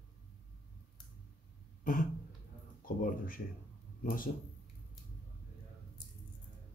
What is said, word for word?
Aha, kopardım şeyi. Nasıl?